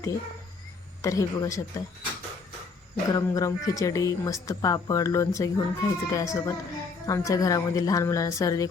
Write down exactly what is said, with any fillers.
ते तर हे बघू शकता, गरम गरम खिचडी, मस्त पापड, लोणचं घेऊन खायचं त्यासोबत. आमच्या घरामध्ये लहान मुलांना सर्दी